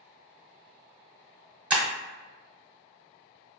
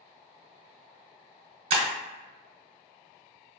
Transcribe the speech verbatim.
(no speech)